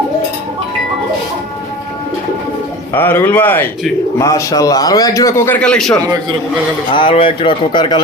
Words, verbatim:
হ্যাঁ রুবেল ভাই, মাশাআল্লাহ আরো এক জোড়া কোকার কালেকশন, আরো এক জোড়া কোকার কালেকশন।